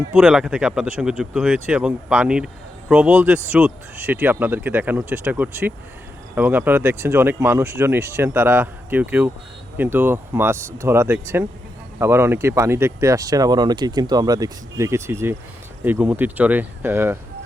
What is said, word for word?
পুর এলাকা থেকে আপনাদের সঙ্গে যুক্ত হয়েছি এবং পানির প্রবল যে স্রোত সেটি আপনাদেরকে দেখানোর চেষ্টা করছি। এবং আপনারা দেখছেন যে অনেক মানুষজন এসছেন, তারা কেউ কেউ কিন্তু মাছ ধরা দেখছেন, আবার অনেকেই পানি দেখতে আসছেন, আবার অনেকেই কিন্তু আমরা দেখেছি যে এই গোমতীর চরে